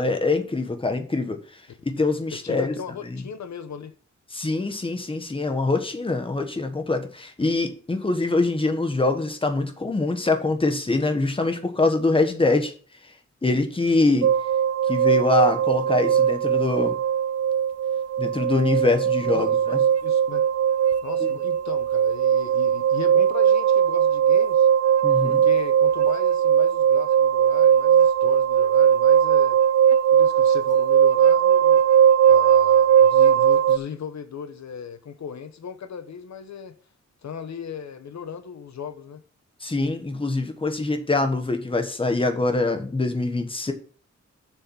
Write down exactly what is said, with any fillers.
É, é incrível, cara, é incrível. E tem uns Você já tem mistérios uma também. rotina mesmo ali. Sim, sim, sim, sim, é uma rotina, é uma rotina completa. E, inclusive, hoje em dia nos jogos está muito comum de se acontecer, né? Justamente por causa do Red Dead. Ele que, que veio a colocar isso dentro do, dentro do universo de jogos, Isso, né? isso, isso, né? Nossa, então, cara, e, e- e é bom pra gente que gosta de games, Uhum. porque quanto mais assim, mais os gráficos melhorarem, mais as histórias melhorarem, mais é, tudo isso que você falou melhorar, o- a- os desenvol- os desenvolvedores é, concorrentes vão cada vez mais é, estão ali é, melhorando os jogos, né? Sim, inclusive com esse G T A novo aí que vai sair agora em dois mil e vinte e seis.